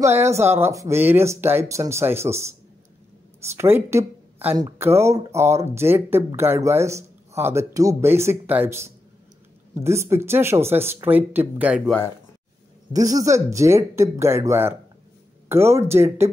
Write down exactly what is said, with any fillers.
wires are of various types and sizes. Straight tip and curved or J-tip guide wires are the two basic types. This picture shows a straight tip guide wire. This is a J-tip guide wire. Curved J-tip